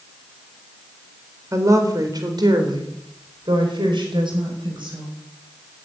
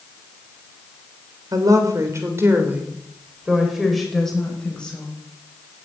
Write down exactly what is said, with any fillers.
I love Rachel dearly, though I fear she does not think so.